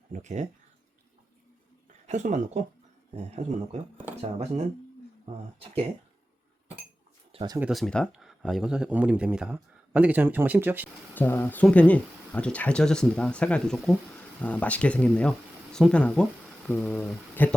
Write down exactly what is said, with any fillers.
이렇게 한 손만 넣고, 네, 한 손만 넣고요. 자, 맛있는 어, 참깨. 자, 참깨 넣었습니다. 아, 이것은 온물이면 됩니다. 만들기 정말 쉽죠? 자, 송편이 아주 잘 쪄졌습니다. 색깔도 좋고 아, 맛있게 생겼네요. 송편하고 그 개떡.